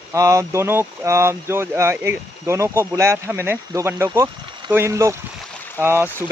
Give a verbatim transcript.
आ, दोनों आ, जो आ, एक दोनों को बुलाया था मैंने, दो बंदों को, तो इन लोग सुबह